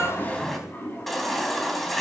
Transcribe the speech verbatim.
(no speech)